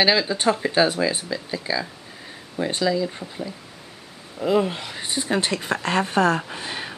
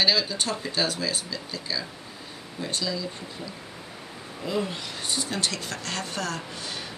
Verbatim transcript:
I know at the top it does, where it's a bit thicker, where it's layered properly. Oh, it's just going to take forever.